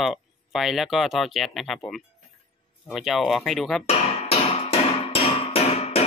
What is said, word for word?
ไฟแล้วก็ท่อแก๊สนะครับผมเราจะเอาออกให้ดูครับ